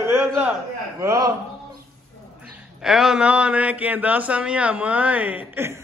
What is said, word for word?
Beleza? Bom. É ou não, né? Quem dança é minha mãe.